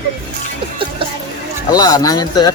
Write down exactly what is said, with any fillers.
ಅಲ್ಲ ನಾ ಇಂತ